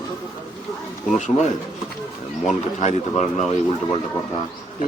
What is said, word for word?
কোনো সময় মনকে ঠাঁই দিতে পারেন না ওই উল্টো পাল্টা কথা।